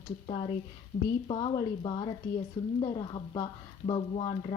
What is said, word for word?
ದೀಪಾವಳಿ ಭಾರತೀಯ ಸುಂದರ ಹಬ್ಬ. ಭಗವಾನ್